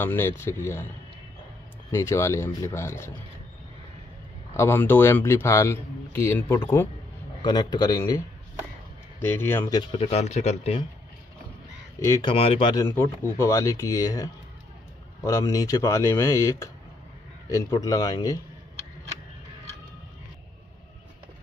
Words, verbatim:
हमने इससे किया है, नीचे वाले एम्पलीफायर से। अब हम दो एम्पलीफायर की इनपुट को कनेक्ट करेंगे। देखिए हम किस प्रकार से करते हैं। एक हमारे पास इनपुट ऊपर वाले की ये है और हम नीचे वाले में एक इनपुट लगाएंगे।